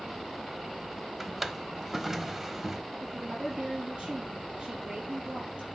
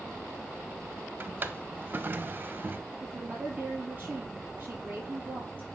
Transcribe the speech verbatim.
If your mother buried you cheap, she'd rape you blunt.